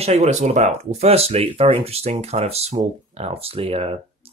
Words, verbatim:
show you what it's all about. Well, firstly, very interesting kind of small, uh, obviously, uh,